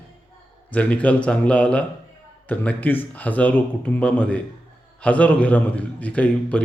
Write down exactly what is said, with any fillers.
जर निकाल चांगला आला तर नक्कीच हजारो कुटुंबामध्ये, हजारो घरामधील जी काही परि